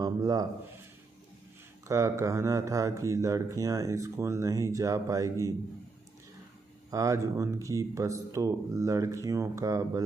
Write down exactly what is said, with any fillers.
मामला का कहना था कि लड़कियां स्कूल नहीं जा पाएंगी। आज उनकी पश्तो लड़कियों का